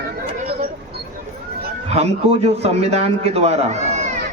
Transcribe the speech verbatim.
हमको जो संविधान के द्वारा